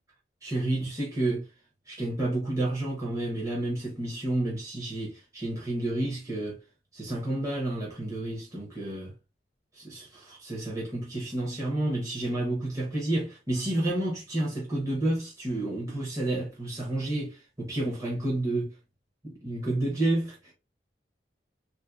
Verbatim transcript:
Chérie, tu sais que je gagne pas beaucoup d'argent quand même. Et là, même cette mission, même si j'ai j'ai une prime de risque, euh, c'est cinquante balles, hein, la prime de risque. Donc, euh, c'est- c'est- ça va être compliqué financièrement, même si j'aimerais beaucoup te faire plaisir. Mais si vraiment tu tiens à cette côte de bœuf, si tu, on peut s'ada- peut s'arranger. Au pire, on fera une côte de, une côte de Jeff.